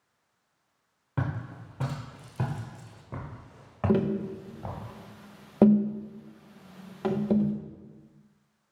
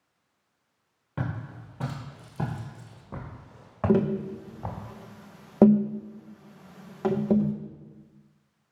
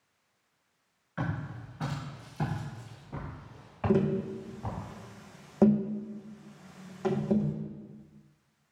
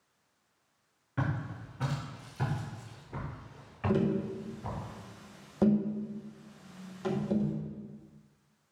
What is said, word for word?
(no speech)